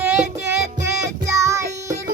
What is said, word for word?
যেতে চাই